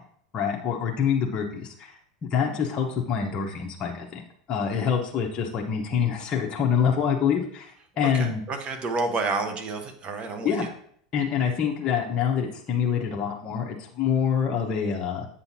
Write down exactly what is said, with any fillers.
right? Or, or doing the burpees, that just helps with my endorphin spike, I think. Uh, it helps with just like maintaining the serotonin level, I believe. Okay, And okay, the raw biology of it. All right, I'm with you. yeah, and, and I think that now that it's stimulated a lot more, it's more of a, uh,